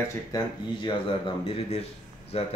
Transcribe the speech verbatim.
Gerçekten iyi cihazlardan biridir. Zaten